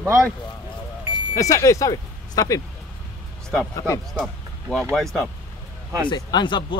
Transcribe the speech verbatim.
Bye. Hey, sorry, sorry. Stop him. Stop, stop, stop. stop. Why, why stop? Hands, hands up.